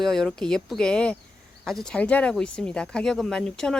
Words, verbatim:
이렇게 예쁘게 아주 잘 자라고 있습니다. 가격은 만 육천 원